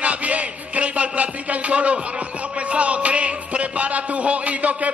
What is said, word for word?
bien, que el mal practica el coro. Pesado tren, prepara tus oídos que